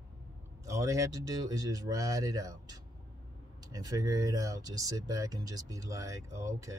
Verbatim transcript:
All they have to do is just ride it out and figure it out. Just sit back and just be like, oh, okay.